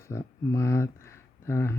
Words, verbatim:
สมาทา